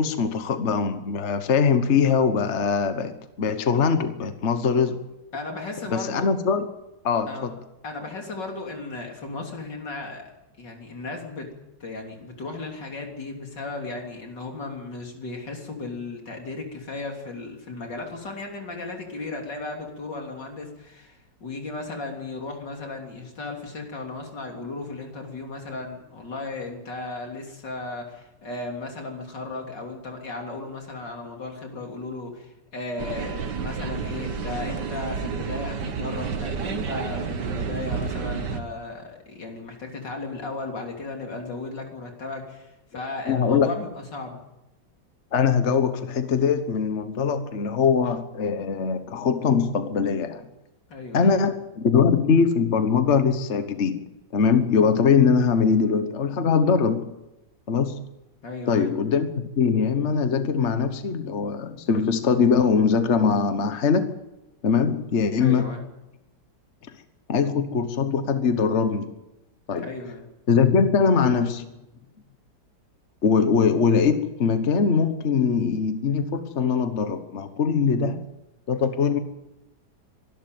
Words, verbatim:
بص متخ... بقى بقى فاهم فيها، وبقى بقت بقت شغلانته، بقت مصدر رزق. انا بحس بس انا برضو في رأيي، اه اه اتفضل. انا بحس برضو ان في مصر هنا يعني الناس بت يعني بتروح للحاجات دي بسبب يعني ان هم مش بيحسوا بالتقدير الكفاية في ال- في المجالات، خصوصا يعني المجالات الكبيرة، تلاقي بقى دكتور ولا مهندس ويجي مثلا يروح مثلا يشتغل في شركة ولا مصنع، يقولوا له في الانترفيو مثلا والله انت لسه آه، مثلا متخرج، او انت يعلقوا له مثلا على موضوع الخبرة ويقولوا له آه، مثلا ايه ده انت في البداية هتتدرب تقديم بقى في البداية مثلا آه، يعني محتاج تتعلم الأول وبعد كده نبقى نزود لك مرتبك، انا هقول فالموضوع لك، بيبقى صعب. انا هجاوبك في الحته ديت من منطلق اللي هو آه، كخطه مستقبليه يعني. ايوه. انا دلوقتي في البرمجه لسه جديد، تمام؟ يبقى طبيعي ان انا هعمل ايه دلوقتي؟ اول حاجه هتدرب، خلاص. ايوه. طيب ايوه. قدامي حاجتين، يا اما انا اذاكر مع نفسي اللي هو سيلف ستادي بقى ومذاكره مع مع حالة، تمام، يا اما ايوه. هاخد كورسات وحد يدربني. طيب ايوه. ذاكرت انا مع نفسي و... و... ولقيت مكان ممكن يديني فرصه ان انا اتدرب، مع كل ده ده تطوير